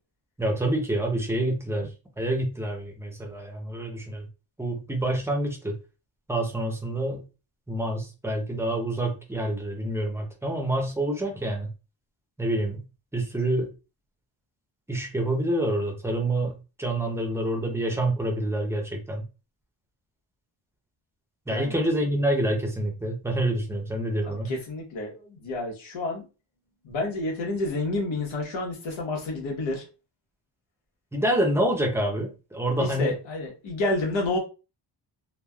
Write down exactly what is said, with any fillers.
Ya tabii ki abi şeye gittiler. Ay'a gittiler mesela yani öyle düşünelim. Bu bir başlangıçtı. Daha sonrasında Mars belki daha uzak yerlere bilmiyorum artık ama Mars olacak yani. Ne bileyim bir sürü iş yapabilirler orada. Tarımı canlandırırlar orada bir yaşam kurabilirler gerçekten. Ya ilk Yani önce zenginler gider kesinlikle. Ben öyle düşünüyorum. Sen ne diyorsun abi buna? kesinlikle, yani şu an bence yeterince zengin bir insan şu an istese Mars'a gidebilir. Gider de ne olacak abi? Orada hani İşte hani geldiğimde ne